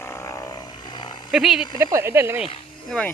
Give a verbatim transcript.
พี่พี่ได้เปิดไอเดิลแล้วไหมนี่ไม่ว่าไง